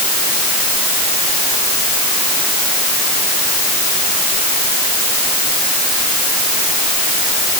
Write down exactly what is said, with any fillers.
(no speech)